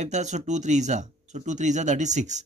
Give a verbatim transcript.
So two threes are, so two threes are, that is six.